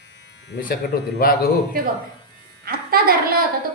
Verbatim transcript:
मिशा cut होतील वाघ हो. ते बघ आत्ता धरला होता तो